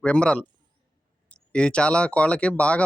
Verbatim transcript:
విమరల్. ఇది చాలా కోళ్ళకి బాగా